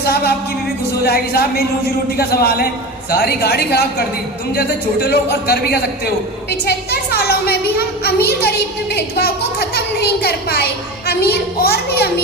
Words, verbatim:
साहब आपकी बीवी खुश हो जाएगी साहब, मेरी रोजी रोटी का सवाल है। सारी गाड़ी खराब कर दी, तुम जैसे छोटे लोग और कर भी क्या सकते हो। पिछहत्तर सालों में भी हम अमीर गरीब के भेदभाव को खत्म नहीं कर पाए। अमीर और भी अमीर